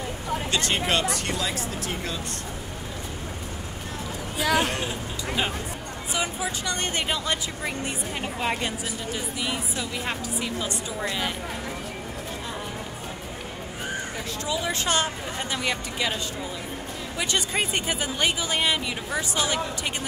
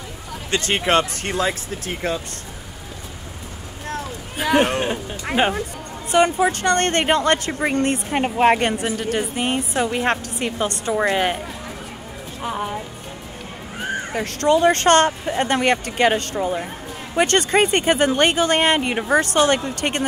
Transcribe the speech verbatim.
The teacups. He likes the teacups. No. No. No. So unfortunately, they don't let you bring these kind of wagons into Disney, so we have to see if they'll store it at their stroller shop, and then we have to get a stroller. Which is crazy, because in Legoland, Universal, like we've taken